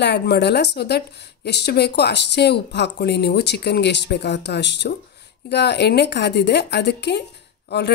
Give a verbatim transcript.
Add ಮಾಡಲ್ಲ. So that ಎಷ್ಟು ಬೇಕೋ ಅಷ್ಟೇ ಉಪ್ಪು ಹಾಕ್ಕೊಳ್ಳಿ ನೀವು, ಚಿಕನ್ಗೆ ಎಷ್ಟು ಬೇಕಾಗುತ್ತೋ ಅಷ್ಟು. ಈಗ ಎಣ್ಣೆ ಕಾದಿದೆ, ಅದಕ್ಕೆ ಆಲ್ರೆಡಿ